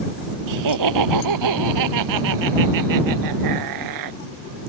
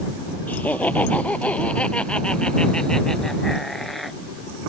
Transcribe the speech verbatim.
(no speech)